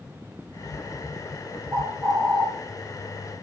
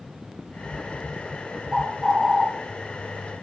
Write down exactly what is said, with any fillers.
(no speech)